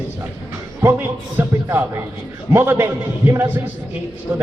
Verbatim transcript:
Коли запитали молоденькі гімназистки і студенти,